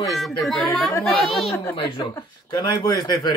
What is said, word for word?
voie să te feri, că nu mă mai joc. Că n-ai voie să te feri.